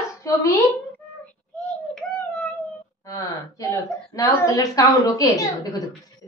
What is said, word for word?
Show me. हाँ चलो now let's count. Okay देखो देखो देखो